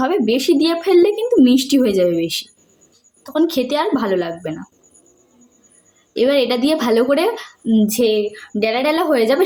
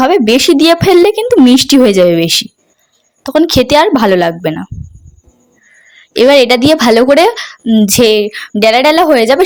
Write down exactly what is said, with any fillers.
ভাবে বেশি দিয়ে ফেললে কিন্তু মিষ্টি হয়ে যাবে বেশি, তখন খেতে আর ভালো লাগবে না। এবার এটা দিয়ে ভালো করে যে ডেলা ডেলা হয়ে যাবে